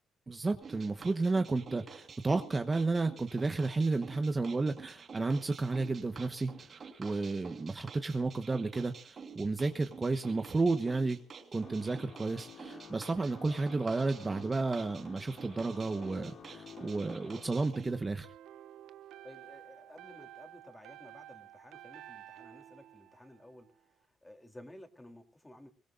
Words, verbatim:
بالضبط، المفروض إن أنا كنت متوقع بقى إن أنا كنت داخل أحل الامتحان ده زي ما باقول لك، أنا عندي ثقة عالية جدًا في نفسي، وما اتحطيتش في الموقف ده قبل كده، ومذاكر كويس، المفروض يعني كنت مذاكر كويس، بس طبعًا كل الحاجات دي اتغيّرت بعد بقى ما شُفت الدرجة و و واتصدمت كده في الآخر. طيب آآ قبل ما قبل تبعيات ما بعد الامتحان، خلّينا في الامتحان، أنا هاسألك في الامتحان الأول، آآ زمايلك كانوا موقفهم عامل